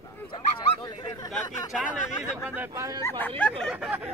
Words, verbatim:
Aquí Chale dice cuando se pasa el cuadrito.